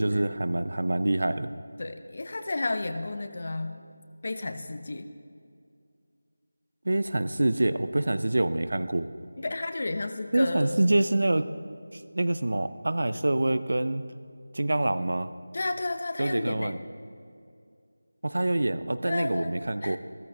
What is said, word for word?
就是还蛮还蛮厉害的。对，因为他之前还有演过那个啊《悲惨世界》。悲惨世界，我、哦、悲惨世界我没看过。因为他就有点像是悲惨世界是那个那个什么安海瑟薇跟金刚狼吗？对啊对啊对啊，他有演、欸。哦，他有演哦，但那个我没看过。